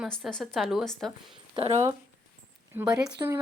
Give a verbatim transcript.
मस्त असं चालू असतं. तर बरेच तुम्ही